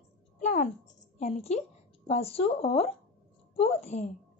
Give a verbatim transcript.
Plant यानी कि पशु और पौधे।